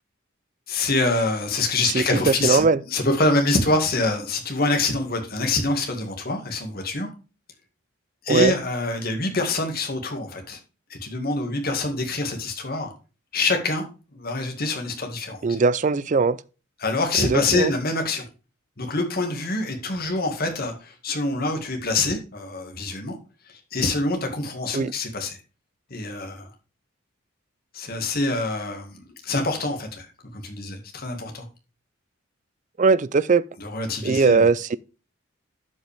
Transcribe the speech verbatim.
C'est, heu, c'est ce que j'explique à C'est mon tout à fait fils. normal. C'est à peu près la même histoire, c'est, heu, si tu vois un accident de voit un accident qui se passe devant toi, accident de voiture et heu, Ouais. il y a huit personnes qui sont autour, en fait et tu demandes aux huit personnes d'écrire cette histoire, chacun va résulter sur une histoire Une différente version différente. alors qu'il s'est passé la Exactement. même action. Donc le point de vue est toujours, en fait, heu, selon là où tu es placé, heu, visuellement et selon ta compréhension de ce Oui. qui s'est passé et heu c'est assez, hem, c'est important, en fait, ouais, co comme tu le disais, c'est très important Ouais, tout à fait de et relativiser, heu heu c'est